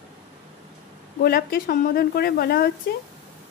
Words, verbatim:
গোলাপকে সম্বোধন করে বলা হচ্ছে